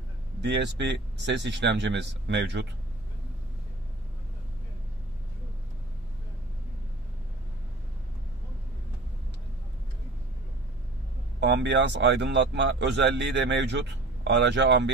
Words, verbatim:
D S P ses işlemcimiz mevcut. Ambiyans aydınlatma özelliği de mevcut. Araca ambiyans